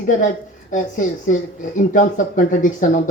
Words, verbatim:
There is, uh, say, say, in terms of contradiction of the